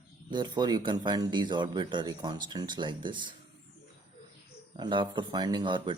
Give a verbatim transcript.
Therefore you can find these arbitrary constants like this, and after finding arbitrary